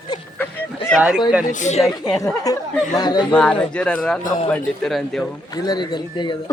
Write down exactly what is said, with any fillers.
ಸಾರಿ ಕಣೆ, ಮಾರ ಜರ ರಾಂಗ ಪಂಡಿತರ ಅಂತೇವು.